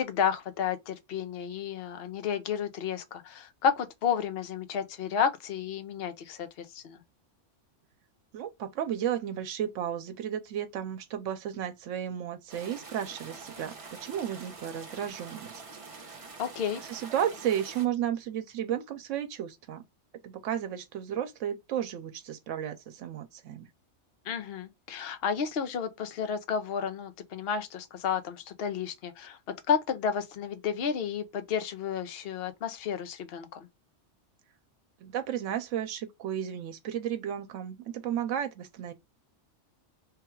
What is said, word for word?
всегда хватает терпения, и э, они реагируют резко. Как вот вовремя замечать свои реакции и менять их соответственно? Ну, попробуй делать небольшие паузы перед ответом, чтобы осознать свои эмоции и спрашивать себя, почему возникла раздраженность. Окей. После ситуации еще можно обсудить с ребенком свои чувства. Это показывает, что взрослые тоже учатся справляться с эмоциями. Мгм. А если уже вот после разговора, ну, ты понимаешь, что сказала там что-то лишнее, вот как тогда восстановить доверие и поддерживающую атмосферу с ребенком? Тогда признай свою ошибку и извинись перед ребенком. Это помогает восстановить